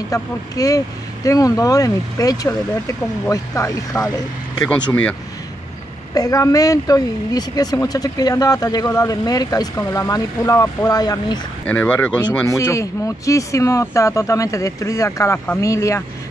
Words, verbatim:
Porque tengo un dolor en mi pecho de verte como vos estás, hija. ¿Qué consumía? Pegamento, y dice que ese muchacho que ya andaba hasta llegó a darle merca y cuando la manipulaba por ahí a mi hija. ¿En el barrio consumen mucho? Sí, muchísimo, está totalmente destruida acá la familia.